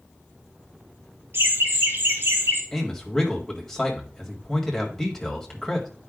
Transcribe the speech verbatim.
Amos wriggled with excitement as he pointed out details to Chris.